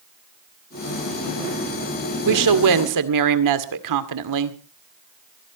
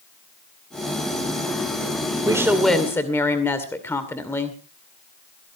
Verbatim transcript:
"We shall win," said Miriam Nesbit confidently.